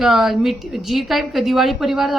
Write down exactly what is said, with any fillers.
मी जी काही दिवाळी परिवार